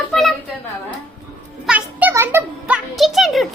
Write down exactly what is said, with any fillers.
first வந்து kitchen